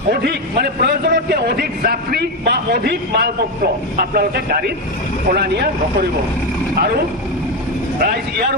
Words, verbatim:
অধিক মানে প্ৰয়োজনতকৈ অধিক যাত্ৰী বা অধিক মালপত্ৰ আপোনালোকে গাড়ীত অনা নিয়া নকৰিব আৰু ৰাইজ ইয়াৰ